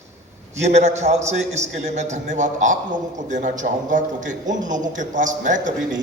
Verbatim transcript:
ये मेरा ख्याल से इसके लिए मैं धन्यवाद आप लोगों को देना चाहूंगा, क्योंकि उन लोगों के पास मैं कभी नहीं